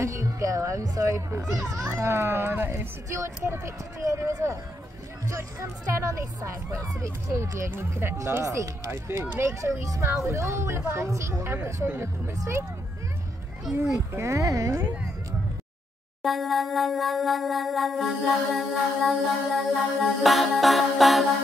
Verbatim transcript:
You go. I'm sorry, Poozy. Oh, that is. So do you want to get a picture together as well? Do you want to come stand on this side where it's a bit shady and you can actually no, see? I think. Make sure we smile with all of our teeth and make sure we look this way. Here we go. La la la la la la la la la la la la la la la la la.